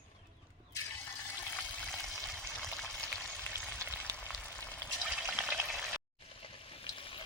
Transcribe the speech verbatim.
(no speech)